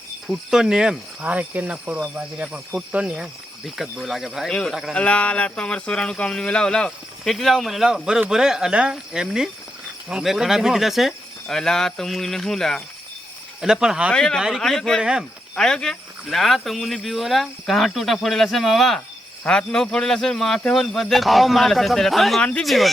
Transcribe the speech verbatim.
ફૂટતો ને એમ ભારે કે ના ફોડવા બાજરી પણ ફૂટતો ને એમ દિક્કત બહુ લાગે ભાઈ અલા અલા તો અમાર સોરાનું કામ ની લાવ લાવ કેટલી લાવ મને લાવ બરોબર અલા એમની અમે ઘણા બીજલા છે અલા તમુને હું લા એટલે પણ હાથ ડાયરેક્ટ નહીં ફોડે એમ આયો કે લા તમુને બીઓલા કાં ટોટા ફોડેલા છે માવા હાથ નો ફોડેલા છે માથે હોન બધે ખાવ મારલા છે તમે આંધી બીઓ